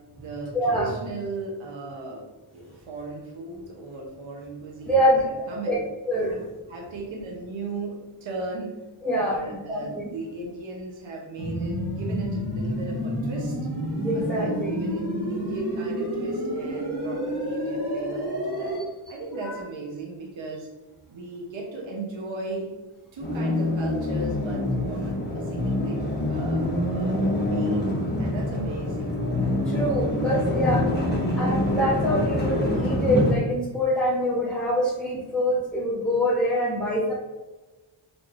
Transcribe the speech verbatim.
the Yeah, traditional uh, foreign foods or foreign they cuisines are that have come in getting textured. have taken a new turn, Yeah, or uh, exactly. the Indians have made it, given it a little bit of a twist, a little bit of Exactly. an in- Indian kind of twist, and brought in the Indian flavor into that. I think that's amazing because we get to enjoy two kinds of cultures, but on a single plate of uh, uh, meal, and that's amazing. True, because yeah, and that's how we used to eat it. Like in school time, we would have a street foods. We would go there and buy some